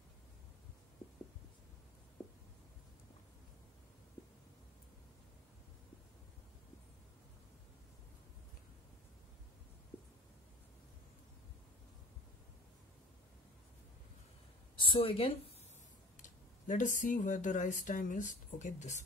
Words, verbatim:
So again, let us see where the rise time is. Okay, this